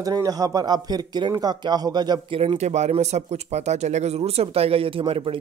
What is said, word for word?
यहाँ पर अब फिर किरण का क्या होगा, जब किरण के बारे में सब कुछ पता चलेगा जरूर से बताएगा। ये थी हमारी